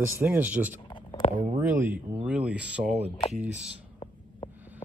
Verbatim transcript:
This thing is just a really, really solid piece.